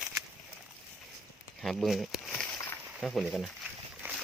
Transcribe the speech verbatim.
หาเบิ้งถ้าคนนี้กันนะ